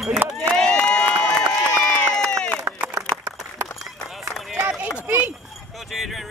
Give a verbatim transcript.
Last one here. H B. Coach Adrian.